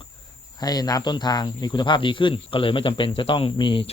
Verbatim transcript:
ให้น้ำต้นทางมีคุณภาพดีขึ้นก็เลยไม่จำเป็นจะต้องมี